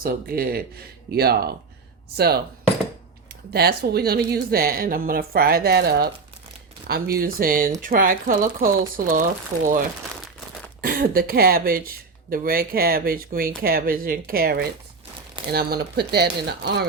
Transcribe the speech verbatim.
So good, y'all. So that's what we're going to use that, and I'm going to fry that up. I'm using tricolor coleslaw for the cabbage, the red cabbage, green cabbage, and carrots. And I'm going to put that in the orange.